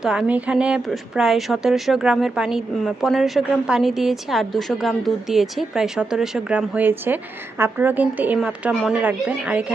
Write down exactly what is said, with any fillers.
তো আমি এখানে প্রায় সতেরোশো গ্রামের পানি পনেরোশো গ্রাম পানি দিয়েছি আর দুশো গ্রাম দুধ দিয়েছি, প্রায় সতেরোশো গ্রাম হয়েছে। আপনারা কিন্তু এই মাপটা মনে রাখবেন। আর এখানে